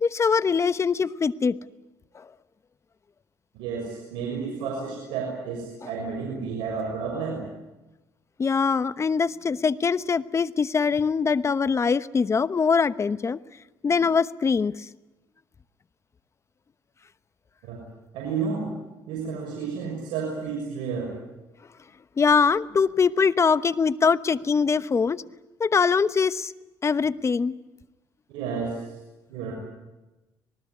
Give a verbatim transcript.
It's our relationship with it. Yeah, and the st- second step is deciding that our lives deserve more attention than our screens. Yeah, two people talking without checking their phones, that alone says everything.